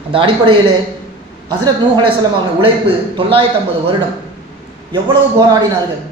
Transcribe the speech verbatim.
அந்த அடிப்படையிலே ஹஜ்ரத் நூஹ் அலைஹிஸ்ஸலாம் அவர்கள் உழைப்பு தொள்ளாயிரத்தி ஐம்பது வருடம் எவ்வளவு போராடினார்கள்.